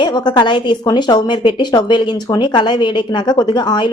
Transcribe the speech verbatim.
ఒక కళాయి తీసుకొని స్టవ్ మీద పెట్టి స్టవ్ వెలిగించుకొని కళాయి వేడెక్కినాక కొద్దిగా ఆయిల్